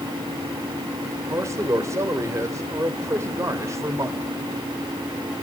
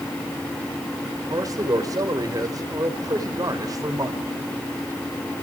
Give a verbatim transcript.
Parsley or celery heads are a pretty garnish for mutton.